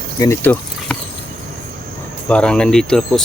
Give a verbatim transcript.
ganito. Parang nandito po